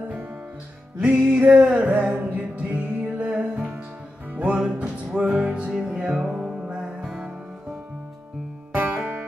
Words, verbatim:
leader and your dealer, one that puts words in your